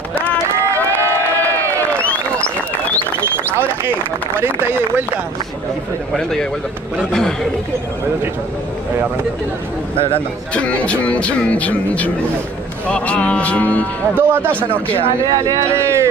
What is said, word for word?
Ahora, eh, cuarenta ida y vuelta. cuarenta ida y vuelta. cuarenta ida y vuelta. Dale, Holanda. Dos batallas nos quedan. Dale, dale, dale.